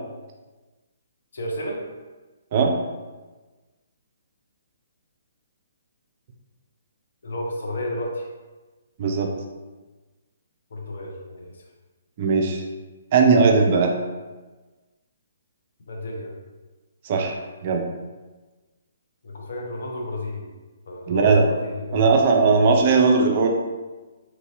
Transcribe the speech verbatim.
ها. بالظبط. ماشي. انهي ايلاند بقى؟ صح جدع. لا لا، انا اصلا انا ما اعرفش ايه المضرب.